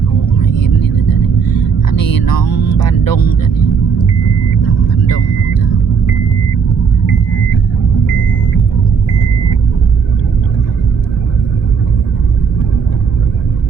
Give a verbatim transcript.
โอ้เห็นนี่นะจ๊ะนี่อันนี้น้องบ้านดงจ้ะนี่น้องบ้านดงจ้ะ